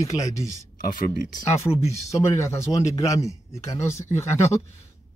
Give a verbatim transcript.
like this. Afrobeat. Afrobeat. Somebody that has won the Grammy. You cannot. You cannot